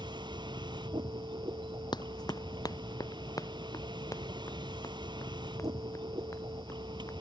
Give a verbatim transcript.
(no speech)